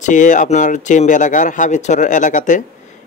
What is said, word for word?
চেয়ে আপনার চেম্বে এলাকার হাবিবচর এলাকাতে